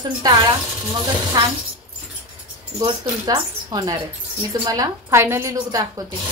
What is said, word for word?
टाळा मगच छान गोड तुमचा होणार आहे। मी तुम्हाला फायनली लुक दाखवते।